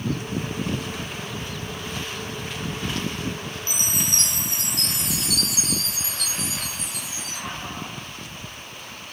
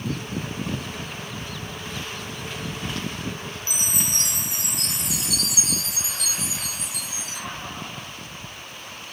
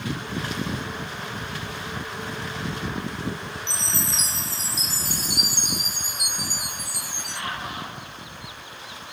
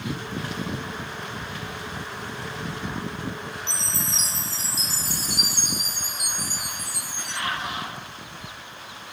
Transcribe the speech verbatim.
(no speech)